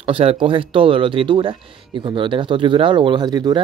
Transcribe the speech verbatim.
O sea, coges todo, lo trituras y cuando lo tengas todo triturado lo vuelves a triturar